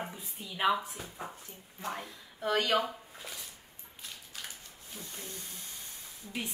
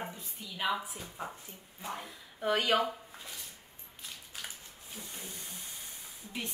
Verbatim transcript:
bustina. Sì, infatti. Vai. Uh, io? Ho preso.